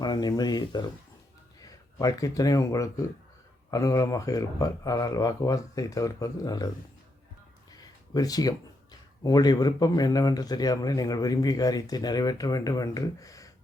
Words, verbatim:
மன நிம்மதியை தரும். வாழ்க்கை துணை உங்களுக்கு அனுகூலமாக இருப்பார். ஆனால் வாக்குவாதத்தை தவிர்ப்பது நல்லது. விருச்சிகம், உங்களுடைய விருப்பம் என்னவென்று தெரியாமலே நீங்கள் விரும்பிய காரியத்தை நிறைவேற்ற வேண்டும் என்று